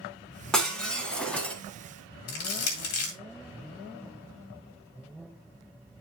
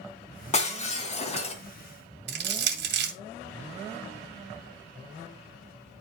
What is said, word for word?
(no speech)